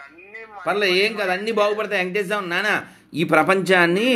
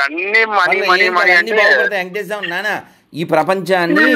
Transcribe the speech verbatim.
అన్ని money money money అంటే వెంకటేశ్వర నాన్న ఈ ప్రపంచాన్ని